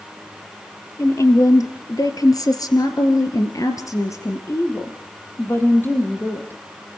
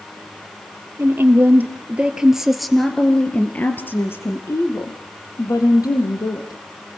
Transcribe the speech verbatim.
In England, they consist not only in abstinence from evil, but in doing good.